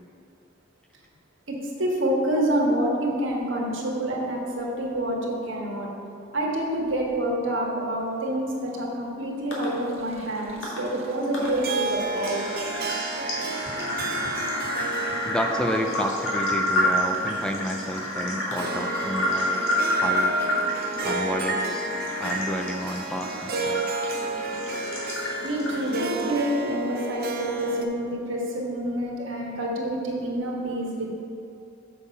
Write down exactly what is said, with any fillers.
It's the focus on what you can control and accepting what you cannot. I tend to get worked up about things that are completely out of my hands, so it was a great wake up call. That's a very practical takeaway. I often find myself getting caught up in the how and what ifs and dwelling on past mistakes. Me too, the ultimate emphasize focusing on the present moment and cultivating inner peace